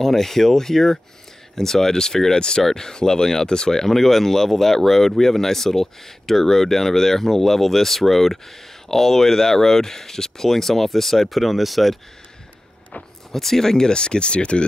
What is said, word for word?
on a hill here, and so I just figured I'd start leveling out this way. I'm gonna go ahead and level that road. We have a nice little dirt road down over there. I'm gonna level this road all the way to that road, just pulling some off this side, put it on this side. Let's see if I can get a skid steer through this.